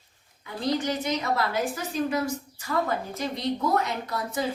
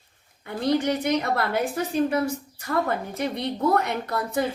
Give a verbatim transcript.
हामीले चाहिँ अब हामीलाई यस्तो सिम्पटम्स छ भने चाहिँ वी गो एन्ड कन्सल्ट